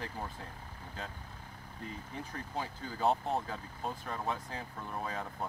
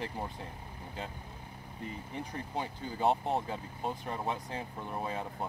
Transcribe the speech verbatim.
take more sand. Okay. The entry point to the golf ball has got to be closer out of wet sand, further away out of flat.